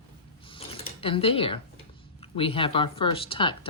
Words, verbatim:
And there we have our first tuck,